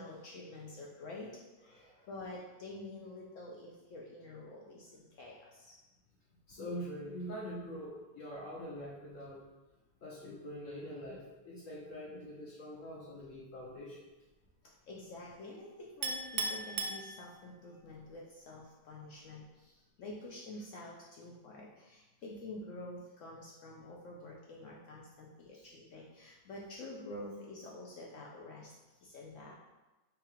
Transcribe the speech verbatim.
medical treatments are great, but they mean little if your inner world is in chaos. So true. You can't improve your outer life without first improving your inner life. It's like trying to build a strong house on a weak foundation. Exactly, and I think many people confuse self improvement with self punishment. They push themselves too hard, thinking growth comes from overworking or constantly achieving. But true growth is also about rest, peace, and balance.